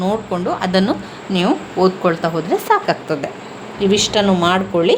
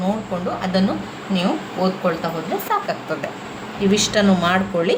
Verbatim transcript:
ನೋಡಿಕೊಂಡು ಅದನ್ನು ನೀವು ಓದ್ಕೊಳ್ತಾ ಹೋದರೆ ಸಾಕಾಗ್ತದೆ. ಇವಿಷ್ಟನ್ನು ಮಾಡ್ಕೊಳ್ಳಿ.